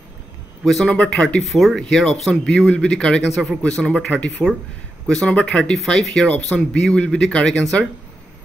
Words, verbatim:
Question number thirty-four. Here option B will be the correct answer for question number thirty-four. Question number thirty-five. Here option B will be the correct answer.